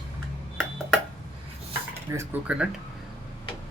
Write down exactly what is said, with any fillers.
This coconut.